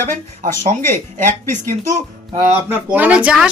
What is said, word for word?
যাবেন আর সঙ্গে এক পিস কিন্তু আপনার মানে যা